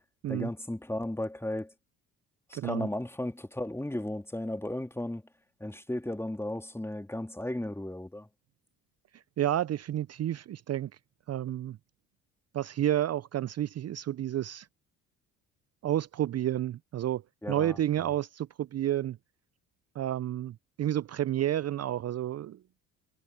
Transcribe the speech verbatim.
der Mhm. ganzen Planbarkeit. Das kann am Genau. Anfang total ungewohnt sein, aber irgendwann entsteht ja dann daraus so eine ganz eigene Ruhe, oder? Ja, definitiv. Ich denke, ähm, was hier auch ganz wichtig ist, so dieses Ausprobieren, also neue Ja, Dinge ja. auszuprobieren, ähm, irgendwie so Premieren auch. Also